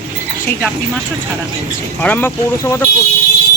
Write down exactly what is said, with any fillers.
সেই গাপ্পি মাছও ছাড়া হয়েছে। আরামবাগ পৌরসভা তো